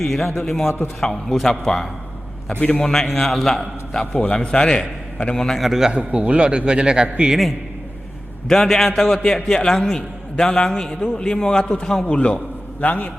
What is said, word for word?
Lah duk lima ratus tahun baru sampai. Tapi dia mau naik dengan Allah tak apalah misal dia. Pada mau naik dengan derah suku pula dia kena jalan kaki ni. Dan di antara tiap-tiap langit dan langit itu lima ratus tahun pula. Langit